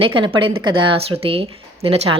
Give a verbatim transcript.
నే కనపడింది కదా శృతి, నిన్న చాలా